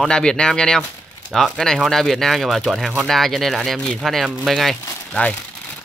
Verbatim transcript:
Honda Việt Nam nha anh em. Đó, cái này Honda Việt Nam nhưng mà chuẩn hàng Honda cho nên là anh em nhìn phát em mê ngay. Đây.